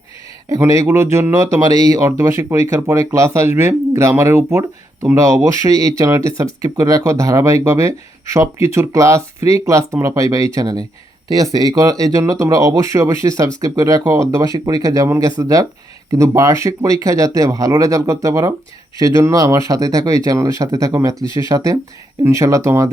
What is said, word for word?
এখন এইগুলোর জন্য তোমার এই অর্ধবার্ষিক পরীক্ষার পরে ক্লাস আসবে গ্রামারের উপর। তোমরা অবশ্যই এই চ্যানেলটি সাবস্ক্রাইব করে রাখো, ধারাবাহিকভাবে সব কিছুর ক্লাস ফ্রি ক্লাস তোমরা পাইবা এই চ্যানেলে, ঠিক আছে। এই এই জন্য তোমরা অবশ্যই অবশ্যই সাবস্ক্রাইব করে রাখো। অর্ধবার্ষিক পরীক্ষা যেমন গেছে যাক, কিন্তু বার্ষিক পরীক্ষায় যাতে ভালো রেজাল্ট করতে পারো সেজন্য আমার সাথে থাকো, এই চ্যানেলের সাথে থাকো, ম্যাথলিস্টের সাথে। ইনশাল্লাহ তোমাদের